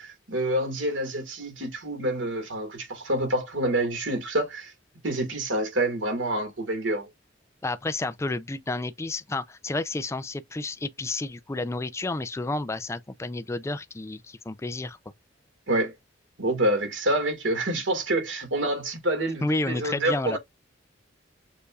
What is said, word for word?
euh, indienne, asiatique et tout, même enfin euh, que tu peux retrouver un peu partout en Amérique du Sud et tout ça. Les épices, ça reste quand même vraiment un gros banger. Bah après, c'est un peu le but d'un épice. Enfin, c'est vrai que c'est censé plus épicer du coup la nourriture, mais souvent, bah, c'est accompagné d'odeurs qui, qui font plaisir, quoi. Ouais. Bon, bah avec ça, mec, euh, je pense qu'on a un petit panel de Oui, on est très bien, voilà.